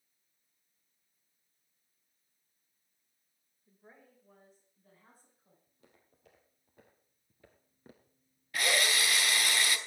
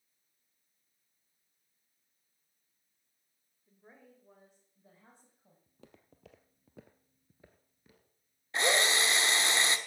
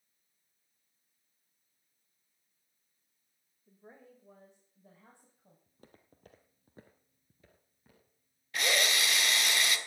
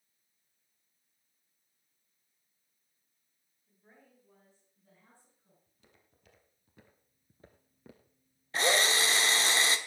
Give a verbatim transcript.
The grave was the House of Clay.